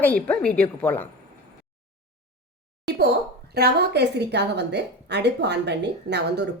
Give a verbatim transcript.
இப்போ வீடியோக்கு போகலாம். இப்போ ரவா கேசரிக்காக வந்து அடுப்பு ஆன் பண்ணி நான் வந்து ஒரு